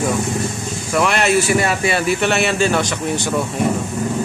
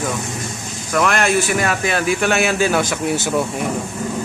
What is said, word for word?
So, so, ay, ayusin na natin yan. Dito lang yan din, oh, sa Queens Row. Ayan, oh.